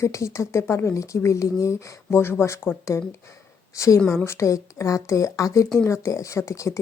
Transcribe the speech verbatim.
একটু ঠিক থাকতে পারবেন? একই বিল্ডিংয়ে বসবাস করতেন, সেই মানুষটা রাতে আগের দিন রাতে একসাথে খেতে